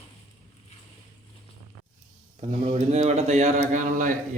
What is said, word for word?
അപ്പം നമ്മൾ ഉഴുന്ന് വട തയ്യാറാക്കാനുള്ള